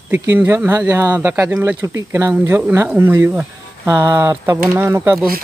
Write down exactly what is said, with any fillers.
तिकिन जो ना जहाँ दाका जमले छुट्टी कना उन जो ना उम हुआ और तब ना नुका बहुत